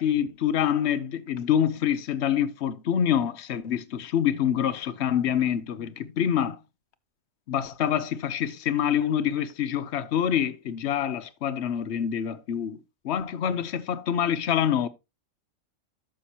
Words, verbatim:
Thuram e, e Dumfries dall'infortunio si è visto subito un grosso cambiamento, perché prima bastava si facesse male uno di questi giocatori e già la squadra non rendeva più, o anche quando si è fatto male Çalhanoğlu.